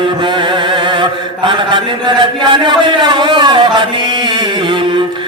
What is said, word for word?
তার খাদিম রাখিয়ানে হইল খাদিম